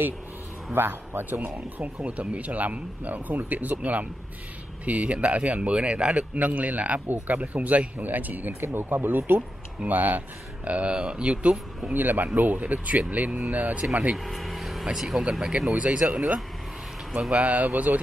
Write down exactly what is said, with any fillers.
vào và trông nó cũng không không được thẩm mỹ cho lắm, nó cũng không được tiện dụng cho lắm. Thì hiện tại phiên bản mới này đã được nâng lên là Apple CarPlay không dây, có nghĩa anh chỉ cần kết nối qua Bluetooth mà uh, YouTube cũng như là bản đồ sẽ được chuyển lên uh, trên màn hình, anh chị không cần phải kết nối dây dợ nữa. Vâng, và vừa rồi thì